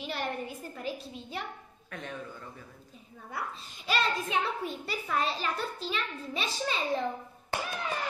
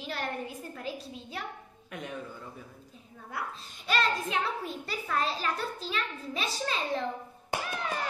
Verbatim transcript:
L'avete visto in parecchi video. E l'Aurora ovviamente. Eh, ma va. E oggi siamo qui per fare la tortina di marshmallow.